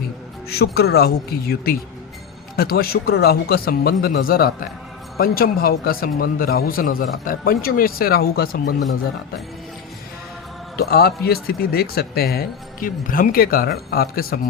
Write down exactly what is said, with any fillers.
शुक्र राहु की युति अथवा शुक्र राहु का संबंध नजर आता है। पंचम भाव का संबंध राहु से नजर आता है, पंचमेश से राहु का संबंध नजर आता है। तो आप ये स्थिति देख सकते हैं कि भ्रम के कारण आपके संबंध